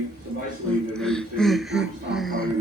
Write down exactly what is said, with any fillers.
So basically, the new